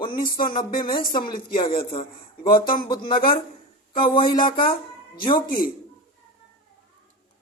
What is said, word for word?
उन्नीस सौ नब्बे में सम्मिलित किया गया था। गौतम बुद्ध नगर का वह इलाका जो कि